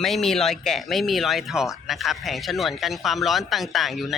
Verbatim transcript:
ไม่มีรอยแกะไม่มีรอยถอดนะครับแผงฉนวนกันความร้อนต่างๆอยู่ใน